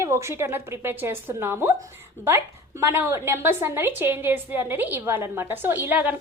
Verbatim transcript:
Worksheet అన్నది prepare చేస్తున్నాము, but మనం నెంబర్స్ అన్నవి చేంజ్ చేసి అనేది ఇవ్వాలన్నమాట. సో ఇలా కనుక